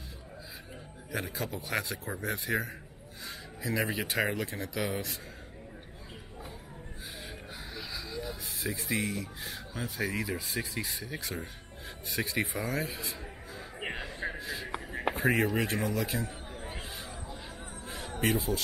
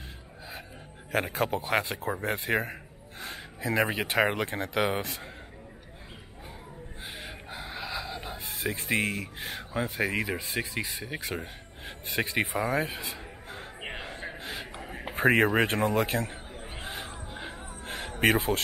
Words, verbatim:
Got a couple classic Corvettes here. And never get tired of looking at those. sixty, I want to say either sixty-six or sixty-five. Pretty original looking. Beautiful